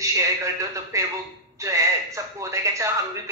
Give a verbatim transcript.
share करते हो तो फिर वो जो है सबको होता है कि अच्छा हम भी